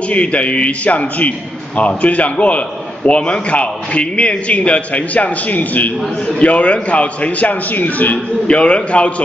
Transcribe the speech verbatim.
距等于像距啊，就是讲过了。我们考平面镜的成像性质，有人考成像性质，有人考左。